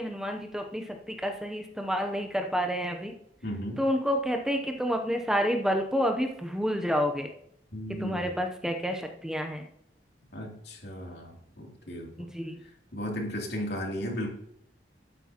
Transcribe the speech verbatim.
हनुमान जी तो अपनी शक्ति का सही इस्तेमाल नहीं कर पा रहे हैं अभी, तो उनको कहते हैं कि तुम अपने सारे बल को अभी भूल जाओगे कि तुम्हारे पास क्या क्या शक्तियां हैं। अच्छा। ओके। जी। बहुत इंटरेस्टिंग कहानी है, बिल्कुल।